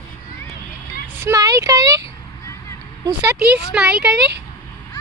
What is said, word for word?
Smile करें मूसा, please smile करें।